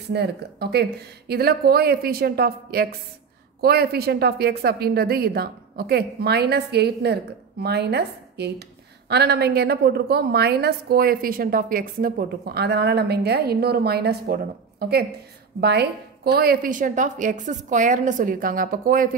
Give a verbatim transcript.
இருக்கு. ஓகே, இதில் coefficient of X coefficient of X அப்படின்றது இதுதான். ஓகே, மைனஸ் எயிட்னு இருக்குது, மைனஸ் எயிட். ஆனால் நம்ம இங்கே என்ன போட்டிருக்கோம், மைனஸ் கோஎஃபிஷியன்ட் ஆஃப் எக்ஸ்னு போட்டிருக்கோம். அதனால் நம்ம இங்கே இன்னொரு மைனஸ் போடணும். Okay, by coefficient of X ஸ்கொயர்னு சொல்லியிருக்காங்க. அப்போ கோஎஃபி